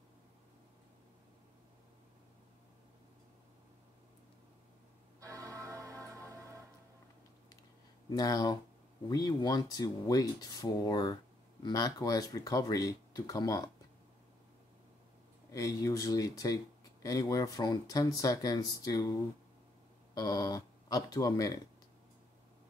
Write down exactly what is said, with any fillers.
Now, we want to wait for macOS recovery to come up. It usually takes anywhere from ten seconds to uh, up to a minute.